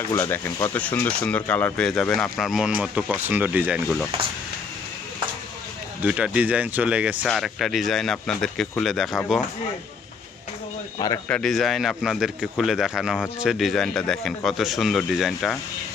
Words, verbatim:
গুলো দেখেন কত সুন্দর সুন্দর কালার পেয়ে যাবেন আপনার মন মতো পছন্দ ডিজাইনগুলো। দুইটা ডিজাইন চলে গেছে, আরেকটা ডিজাইন আপনাদেরকে খুলে দেখাবো। আরেকটা ডিজাইন আপনাদেরকে খুলে দেখানো হচ্ছে। ডিজাইনটা দেখেন কত সুন্দর ডিজাইনটা।